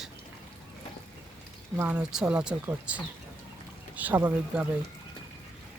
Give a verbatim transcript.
মানুষ চলাচল করছে স্বাভাবিকভাবেই।